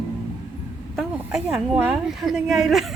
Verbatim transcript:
ต้องบอกไอ้หยังวะทำยังไงล่ะ